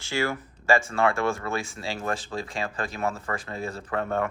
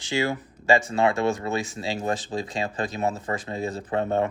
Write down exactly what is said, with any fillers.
Chew. That's an art that was released in English. I believe it came with Pokemon, the first movie, as a promo.